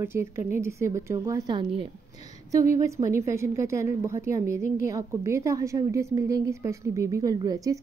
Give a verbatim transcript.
Purchase करने जिससे बच्चों को आसानी है। सो व्यूअर्स, मनी फैशन का चैनल बहुत ही अमेजिंग है, आपको बेतहाशा वीडियोस मिल जाएंगी, स्पेशली बेबी गर्ल ड्रेसेस